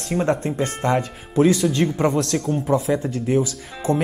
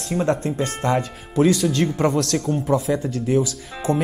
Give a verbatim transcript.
acima da tempestade. Por isso eu digo para você, como profeta de Deus, comece